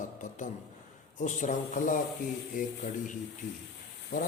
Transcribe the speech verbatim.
पतन उस श्रृंखला की एक कड़ी ही थी।